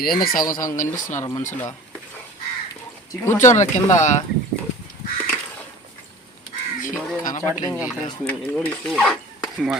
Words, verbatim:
ఇదేందుకు సగం సగం కనిపిస్తున్నారు మనుషులు? కూర్చోండి కింద. కనపడలేదు.